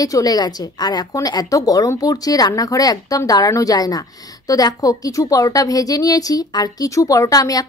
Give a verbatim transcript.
চলে গেছে। আর এখন এত গরম পড়ছে রান্নাঘরে একদম দাঁড়ানো যায় না। তো দেখো কিছু পরোটা ভেজে নিয়েছি আর কিছু পরোটা আমি